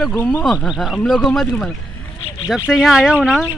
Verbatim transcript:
घूमो, हम लोग को मत घुमा। जब से यहाँ आया हूँ ना